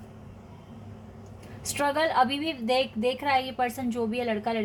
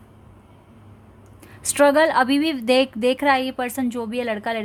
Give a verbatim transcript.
struggle अभी भी देख देख रहा है ये पर्सन, जो भी है लड़का लड़की